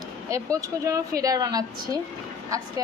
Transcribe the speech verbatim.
এই পুচকুর জন্য ফিডার বানাচ্ছি আজকে।